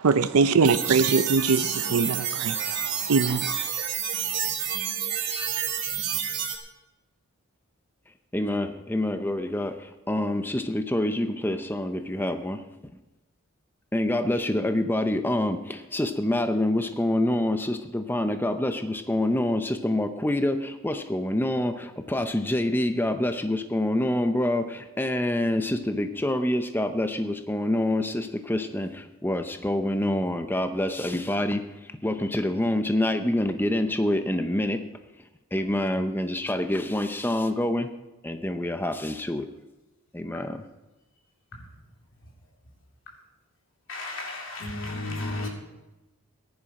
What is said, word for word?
Okay, thank you, and I praise you. It's in Jesus' name that I pray. Amen. Amen. Amen. Glory to God. Um, Sister Victorious, you can play a song if you have one. And God bless you to everybody. Um, Sister Madeline, what's going on? Sister Divina, God bless you, what's going on? Sister Marquita, what's going on? Apostle J D, God bless you, what's going on, bro? And Sister Victorious, God bless you, what's going on? Sister Kristen, what's going on? God bless everybody. Welcome to the room tonight. We're going to get into it in a minute. Amen. We're going to just try to get one song going, and then we'll hop into it. Amen.